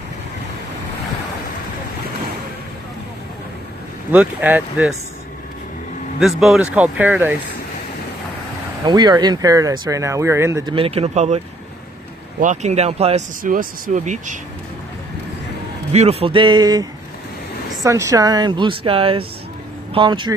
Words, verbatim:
Look at this. This boat is called Paradise. And we are in paradise right now. We are in the Dominican Republic, walking down Playa Sosua, Sosua Beach. Beautiful day, sunshine, blue skies, palm trees.